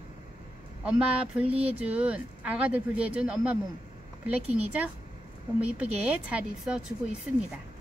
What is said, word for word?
엄마 분리해준, 아가들 분리해준 엄마 몸 블랙킹이죠? 너무 이쁘게 잘 있어주고 있습니다.